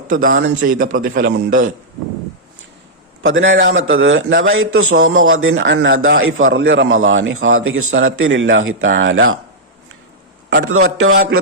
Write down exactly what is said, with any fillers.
ദാനം ചെയ്ത പ്രതിഫലമുണ്ട്. പതിനേഴാമത്തത് നവൈത്തു സോമഗദിൻ അൻ അദാഇ ഫർളി റമളാനി ഹാദിഹി സനത്തി ലില്ലാഹി തആല. അടുത്തത് ഒറ്റവാക്കിൽ